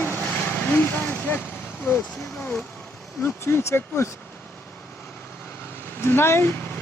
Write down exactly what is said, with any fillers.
You know, look, check this. Tonight.